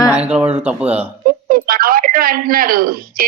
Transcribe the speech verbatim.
ఆయన కలవడం తప్పు కదా అంటున్నారు.